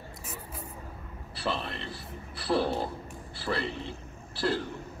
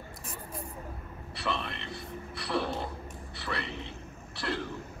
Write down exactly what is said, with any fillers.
Five, four, three, two,